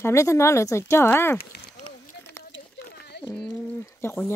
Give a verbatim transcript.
làm lên thân nó rồi rồi cho á cho của nhà